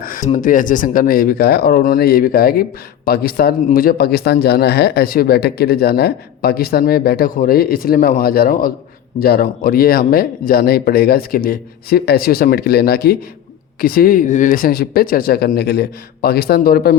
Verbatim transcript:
मंत्री एस जयशंकर ने ये भी कहा है और उन्होंने ये भी कहा है कि पाकिस्तान मुझे पाकिस्तान जाना है, एससीओ बैठक के लिए जाना है, पाकिस्तान में बैठक हो रही है इसलिए मैं वहाँ जा रहा हूँ जा रहा हूँ और ये हमें जाना ही पड़ेगा इसके लिए, सिर्फ एससीओ समिट के लिए, ना कि किसी रिलेशनशिप पे चर्चा करने के लिए। पाकिस्तान दौरे पर